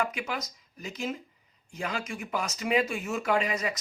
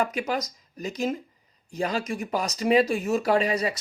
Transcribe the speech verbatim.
आपके पास, लेकिन यहाँ क्योंकि पास्ट में है तो योर कार्ड हैज